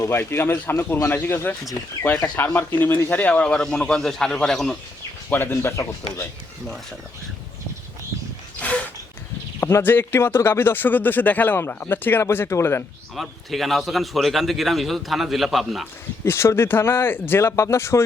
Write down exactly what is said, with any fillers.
তো ভাই ঠিক আমাদের সামনে কুরবানি ঠিক আছে কয়েকটা সার মার কিনে মেনি সারি আবার আবার মনে করেন যে সারের পরে এখন কয়টা দিন ব্যবসা করতে হবে ভাই মাশাআল্লাহ। আপনার যে একটি মাত্র গাবি দর্শকের উদ্দেশ্যে দেখালাম আমরা, আপনার ঠিকানা পয়সা একটু বলে দেন। আমার ঠিকানা হচ্ছে কারণ সরেকান্দি গ্রাম, ঈশ্বরদী থানা, জেলা পাবনা। ঈশ্বরদী থানা, জেলা পাবনা।